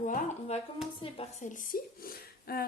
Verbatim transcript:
Voilà, on va commencer par celle-ci. Euh,